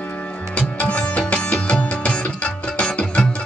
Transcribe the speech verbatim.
(no speech)